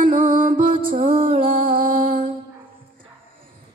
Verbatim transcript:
no बछड़ा